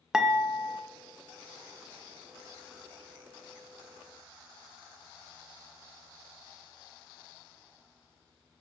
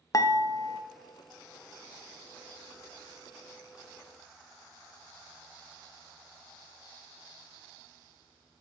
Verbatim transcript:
(no speech)